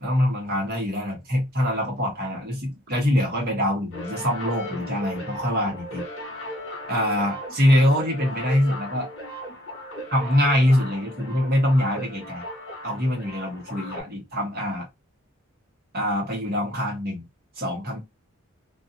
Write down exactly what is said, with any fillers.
แล้วมันมันงานได้อยู่แล้วแบบเท่านั้นเราก็ปลอดภัยแล้วแล้วที่แล้วที่เหลือค่อยไปเดาหรือจะซ่อมโลกหรือจะอะไรก็ค่อยว่าอีกทีอ่าซีเรียลที่เป็นไปได้ที่สุดแล้วก็ทำง่ายที่สุดเลยก็คือไม่ไม่ต้องย้ายไปไกลๆเอาที่มันอยู่ในระบบสุริยะดิทำอ่าอ่าไปอยู่ดาวอังคารหนึ่งสองทำ